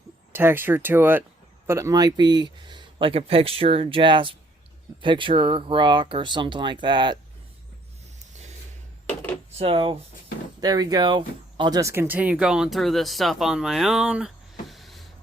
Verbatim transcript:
texture to it, but it might be like a picture, jasp, picture rock or something like that. So there we go. I'll just continue going through this stuff on my own.